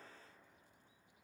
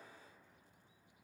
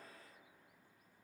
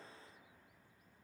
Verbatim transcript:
(no speech)